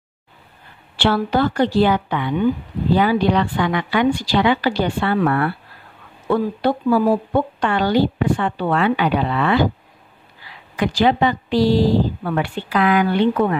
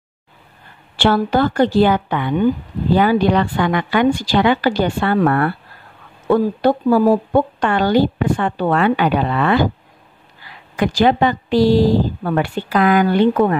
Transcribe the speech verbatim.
Contoh kegiatan yang dilaksanakan secara kerjasama untuk memupuk tali persatuan adalah kerja bakti membersihkan lingkungan.